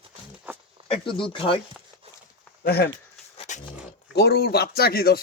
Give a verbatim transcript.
একটু দুধ খাই। দেখেন গরুর বাচ্চা কি দর্শক